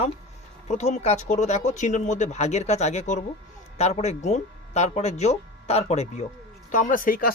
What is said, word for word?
প্রথম কাজ করব, দেখো চিহ্নের মধ্যে ভাগের কাজ আগে করব, তারপরে গুণ, তারপরে যোগ, তারপরে বিয়োগ। তো আমরা সেই কাজ